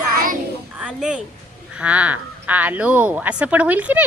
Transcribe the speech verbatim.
आले. हा आलो असं पण होईल की नाही.